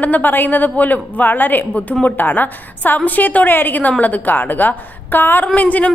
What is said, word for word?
എന്ന് പറയുന്നത് പോലും വളരെ ബുദ്ധിമുട്ടാണ്. സംശയത്തോടെ ആയിരിക്കും നമ്മളത് കാണുക. കാറും എഞ്ചിനും